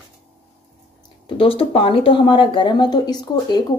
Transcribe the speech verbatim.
तो दोस्तों पानी तो हमारा गर्म है, तो इसको एक